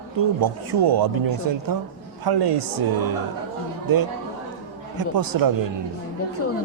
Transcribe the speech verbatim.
또 먹휴어 아비뇽 센터, 팔레이스 대 페퍼스라는. 먹휴어는